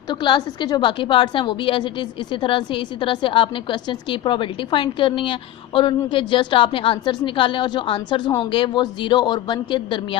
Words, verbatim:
तो क्लास इसके जो बाकी पार्ट्स हैं वो भी एज इट इज़ इसी तरह से इसी तरह से आपने क्वेश्चंस की प्रोबेबिलिटी फाइंड करनी है और उनके जस्ट आपने आंसर्स निकालने और जो आंसर्स होंगे वो ज़ीरो और वन के दरमियान